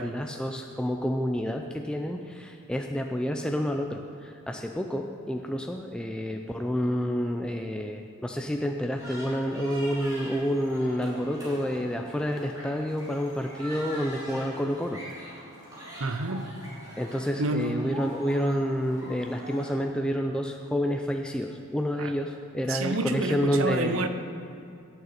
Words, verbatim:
lazos como comunidad que tienen es de apoyarse el uno al otro. Hace poco, incluso, eh, por un... Eh, no sé si te enteraste, hubo, una, un, un, un alboroto de, de afuera del estadio para un partido donde jugaba Colo-Colo. Ajá. Entonces, eh, hubieron, hubieron eh, lastimosamente, hubieron dos jóvenes fallecidos. Uno de ellos era sí, el colegio en donde...